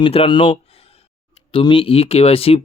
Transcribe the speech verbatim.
मित्रांनो, तुम्ही ई के Y C